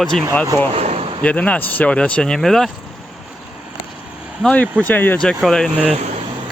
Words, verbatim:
godzin albo jedenaście, o ile się nie mylę. No i później jedzie kolejny